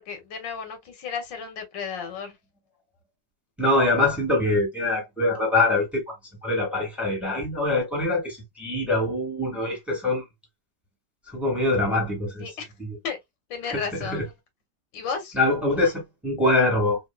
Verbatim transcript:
Que, de nuevo, no quisiera ser un depredador. No, y además siento que tiene una actitud re rara, ¿viste? Cuando se muere la pareja de la... Ay, no, la colega que se tira uno, ¿viste? Son, son como medio dramáticos en Sí, ese sentido. tenés razón. ¿Y vos? No, a usted es un cuervo.